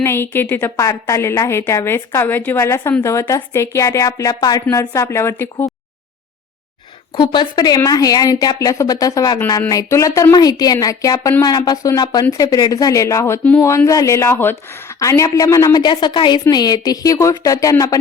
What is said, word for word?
नाही की तिथं पार्थ आलेला आहे त्यावेळेस काव्या जीवाला समजवत असते की अरे आपल्या पार्टनरचं आपल्यावरती खूप खूपच प्रेम आहे आणि ते आपल्यासोबत असं वागणार नाही. तुला तर माहिती आहे ना की आपण मनापासून आपण सेपरेट झालेलो आहोत, मूव्ह ऑन झालेलो आहोत आणि आपल्या मनामध्ये असं काहीच नाहीये. ती ही गोष्ट त्यांना पण